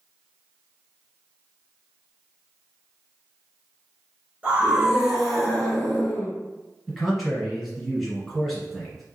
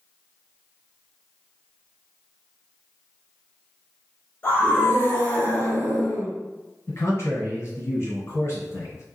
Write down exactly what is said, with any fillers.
The contrary is the usual course of things.